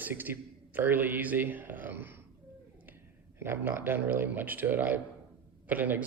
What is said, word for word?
sixty fairly easy, um, and I've not done really much to it. I put an